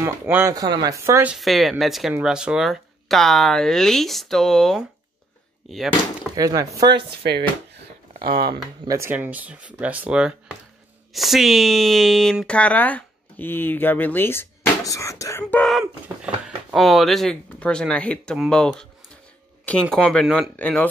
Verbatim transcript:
One of kind of my first favorite Mexican wrestler, Kalisto. Yep, here's my first favorite um, Mexican wrestler, Sin Cara. He got released. Oh, this is the person I hate the most, King Corbin, and also